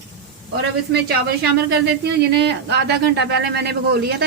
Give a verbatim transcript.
और अब इसमें चावल शामिल कर देती हूँ, जिन्हें आधा घंटा पहले मैंने भिगो लिया था।